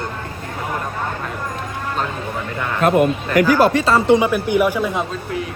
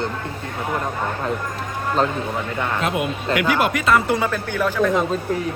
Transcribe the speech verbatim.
จริงๆขอโทษนะขออภัยเราจะอยู่กับมันไม่ได้ครับผมเห็นพี่บอกพี่ตามตูนมาเป็นปีแล้วใช่ไหมครับเป็นปี